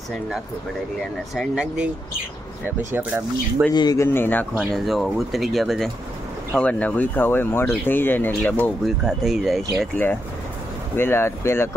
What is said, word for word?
સણ નાખવી પડે એટલે એને સણ નાખી દઈ એટલે પછી આપણા બજરી ગન્ની નાખવાની. જો ઉતરી ગયા બધે ખબરના ભૂખા હોય મોડું થઈ જાય ને એટલે બહુ ભૂખા થઈ જાય છે એટલે વહેલા પહેલાં